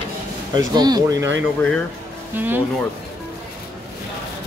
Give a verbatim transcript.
I just go mm. forty-nine over here, mm-hmm. go north.